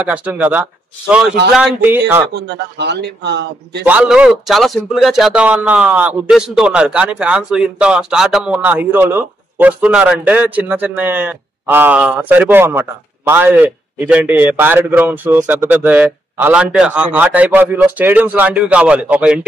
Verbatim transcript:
కష్టం కదా. సో ఇట్లాంటి వాళ్ళు చాలా సింపుల్ గా చేద్దాం అన్న ఉద్దేశంతో ఉన్నారు. కానీ ఫ్యాన్స్ ఇంత స్టార్డమ్ ఉన్న హీరోలు వస్తున్నారంటే చిన్న చిన్న ఆ సరిపోవు అనమాట. మా ఇదేంటి ప్యారెడ్ గ్రౌండ్స్ పెద్ద పెద్ద అలాంటి ఆ టైప్ ఆఫ్ స్టేడియంస్ లాంటివి కావాలి. ఒక